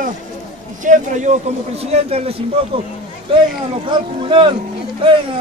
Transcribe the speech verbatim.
Y siempre yo como presidente les invoco, ven al local comunal, ven a